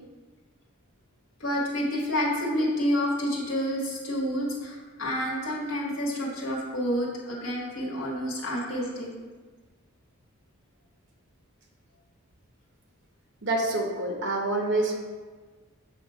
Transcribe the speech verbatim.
But with the flexibility of digital tools and sometimes the structure of code uh, can feel almost artistic. That's so cool. I've always